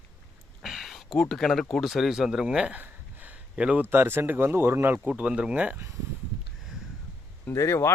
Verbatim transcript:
கூட்டு கிணறு கூட்டு சர்வீஸ் வந்துடுங்க. எழுபத்தாறு சென்ட்டுக்கு வந்து ஒரு நாள் கூட்டு வந்துடுங்க. இந்த ஏரியா